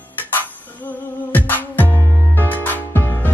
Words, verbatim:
(no speech)